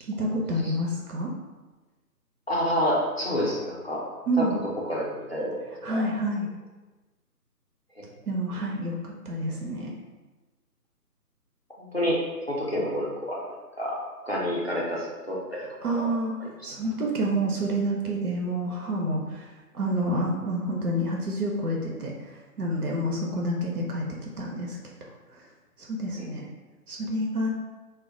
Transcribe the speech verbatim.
聞いたことありますか？ああ、そうですね、なんか、多分うん。どこかで聞いたような気が。はいはい。え、でも、はい、良かったですね。ほんとにその時の旅行は何か他に行かれたスポットだったりとかはああ、ありましたか？その時はもうそれだけで、もう母も、あの、あ、もうほんとにはちじゅう超えてて、なので、もうそこだけで帰ってきたんですけど。そうでええ。すね。それが